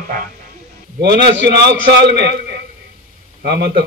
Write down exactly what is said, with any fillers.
gonna चुनाव साल में हम तो